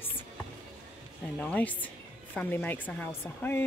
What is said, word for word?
They're nice. Family makes a house a home.